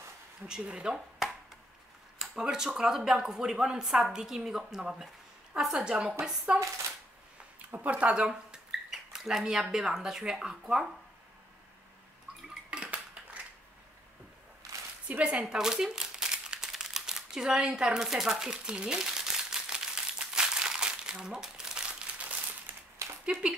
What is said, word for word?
Non ci credo. Proprio il cioccolato bianco fuori, poi non sa di chimico. No, vabbè. Assaggiamo questo. Ho portato la mia bevanda, cioè acqua. Si presenta così. Ci sono all'interno sei pacchettini. Vediamo. Più piccoli.